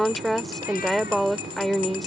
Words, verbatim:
contrasts and diabolic ironies